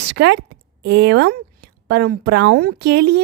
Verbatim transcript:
संस्कृत एवं परंपराओं के लिए